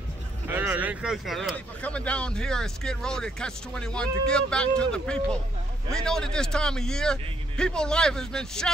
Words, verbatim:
For coming down here at Skid Row at Catch twenty-one to give back to the people. We know that this time of year, people's life has been shattered.